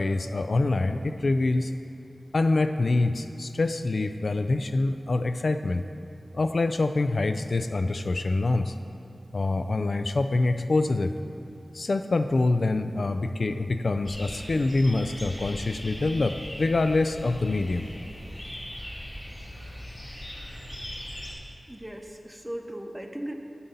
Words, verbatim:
is uh, online, it reveals unmet needs, stress relief, validation, or excitement. Offline shopping hides this under social norms. Uh, online shopping exposes it. Self control then uh, beca- becomes a skill we must uh, consciously develop, regardless of the medium. Yes, so true. I think it